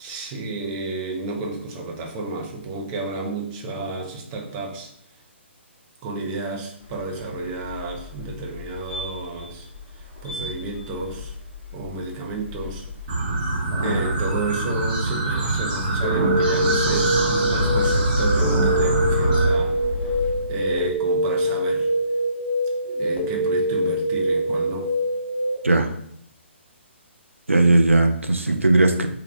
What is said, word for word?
Sí, no conozco esa plataforma. Supongo que habrá muchas startups con ideas para desarrollar determinados procedimientos o medicamentos. Eh, todo eso siempre va a ser necesario, porque ya no sé, no conozco el sector, yo no tendría confianza eh, como para saber en qué proyecto invertir y en cuál no. Ya, ya, ya, ya. Entonces sí tendrías que